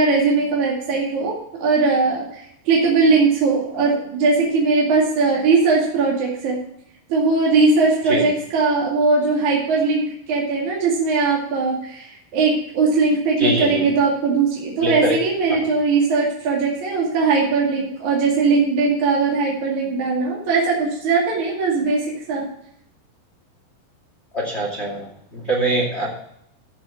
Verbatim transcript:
Resume का website हो और क्लिकेबल लिंक्स हो, और जैसे कि मेरे पास रिसर्च प्रोजेक्ट्स है तो वो रिसर्च प्रोजेक्ट्स का वो जो हाइपर लिंक कहते हैं ना, जिसमें आप एक उस लिंक पे क्लिक करेंगे तो आपको दूसरी, तो वैसे ही मेरे जो रिसर्च प्रोजेक्ट्स हैं उसका हाइपर लिंक, और जैसे लिंक्डइन का अगर हाइपर लिंक डालना हो तो ऐसा कुछ ज़्यादा नहीं, बस बेसिक सा। अच्छा अच्छा, मतलब